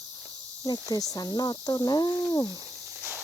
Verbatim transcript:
นี่คือสันนอตัวนึง